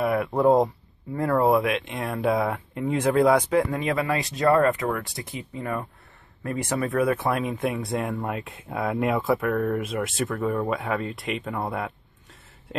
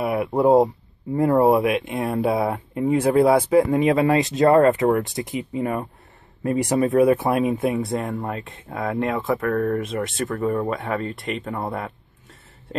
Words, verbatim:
a little mineral of it and uh, and use every last bit. And then you have a nice jar afterwards to keep, you know, maybe some of your other climbing things in, like uh, nail clippers or super glue or what have you, tape and all that.